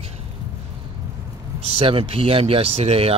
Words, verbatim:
seven P M yesterday.